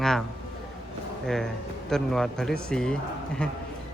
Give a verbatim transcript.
งามเออต้นหนวดพฤษี